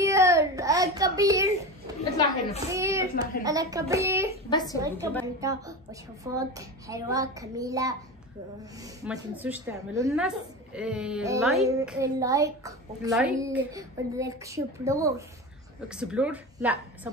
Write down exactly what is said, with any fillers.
كبير أنا كبير. اطلع هنا اطلع هنا. أنا كبير بس كبيرة وشوفوك حلوة جميلة. ما تنسوش تعملوا لنا لايك لايك لايك واكسبلور اكسبلور لا